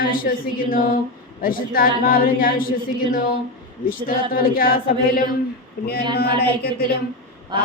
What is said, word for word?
വിശ്വസിക്കുന്നു. പരിശുദ്ധാത്മാവിലും ഞാൻ വിശ്വസിക്കുന്നു. വിശുദ്ധ കത്തോലിക്ക സഭയിലും പുണ്യവാന്മാരുടെ ഐക്യത്തിലും